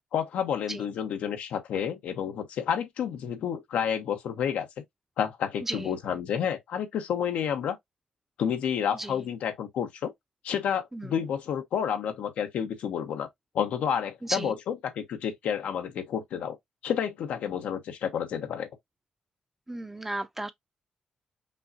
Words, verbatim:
কথা বলেন জি, দুই জন দুই জনের সাথে এবং হচ্ছে আরেকটু যেহেতু প্রায় এক বছর হয়ে গেছে, তা তাকে একটু জি, বোঝান যে, "হ্যাঁ, আরেকটু সময় নেই আমরা। তুমি যে এই রাফ জি। হাউজিং টা এখন করছো, সেটা হুম, দুই বছর পর আমরা তোমাকে আর কেউ কিছু বলব না। অন্তত আর একটা জি। বছর তাকে একটু টেক কেয়ার আমাদেরকে করতে দাও।" সেটা একটু তাকে বোঝানোর চেষ্টা করা যেতে পারে। হুম, না আপনার